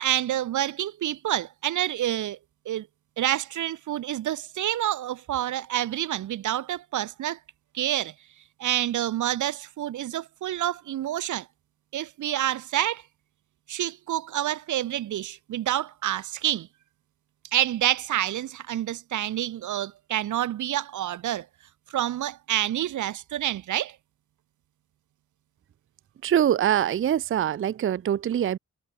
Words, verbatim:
and uh, working people, and a uh, uh, restaurant food is the same uh, for everyone without a personal care. And uh, mother's food is uh, full of emotion. If we are sad, she cook our favorite dish without asking, and that silence understanding uh, cannot be a order from uh, any restaurant, right? True. Uh, yes. Uh, like uh, totally. I